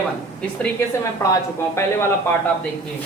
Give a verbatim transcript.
इस तरीके से मैं पढ़ा चुका हूँ, पहले वाला पार्ट आप देखिए।